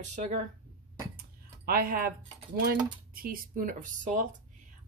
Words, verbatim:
sugar. I have one teaspoon of salt.